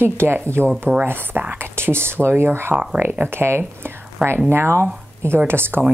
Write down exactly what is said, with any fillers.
to get your breath back, to slow your heart rate, okay? Right now, you're just going